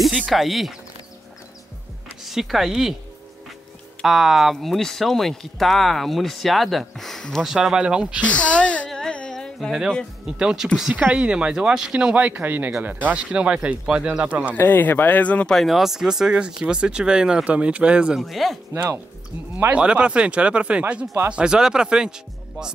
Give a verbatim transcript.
Se cair, se cair a munição, mãe, que tá municiada, a senhora vai levar um tiro. Ai, ai, ai, ai. Entendeu? Ver. Então, tipo, se cair, né? Mas eu acho que não vai cair, né, galera? Eu acho que não vai cair. Pode andar pra lá, mano. Ei, vai rezando o Pai Nosso, que você, que você tiver aí na tua mente, vai rezando. Não, mais um olha passo. pra frente, olha pra frente. Mais um passo. Mas olha pra frente.